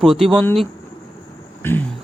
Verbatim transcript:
প্রতিবন্ধী